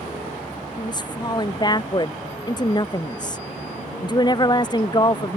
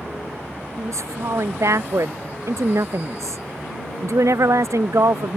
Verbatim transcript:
He was falling backward into nothingness, into an everlasting gulf of